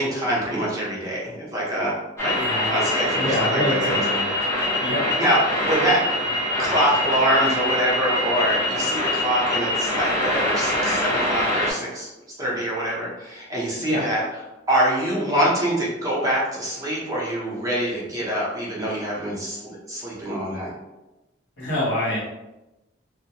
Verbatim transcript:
same time pretty much every day. It's like a like on schedule. It's not Yeah, like really rotation. crazy. Yep. Now, when that clock alarms or whatever, or you see the clock and it's like whatever, six, seven o'clock or six thirty or whatever, and you see Yeah. that, are you wanting to go back to sleep or are you ready to get up even though you haven't been sl- sleeping all night? No, I